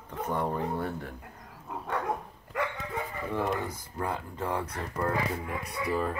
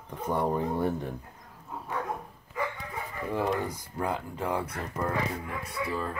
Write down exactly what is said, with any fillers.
the flowering linden. Oh, these rotten dogs are barking next door.